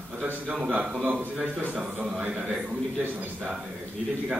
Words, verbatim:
私どもがこの内田仁さんとの間でコミュニケーションした履歴が